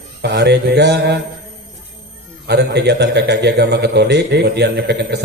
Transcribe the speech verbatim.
Pak Arya juga kemarin kegiatan K K G Agama Katolik, kemudian menyampaikan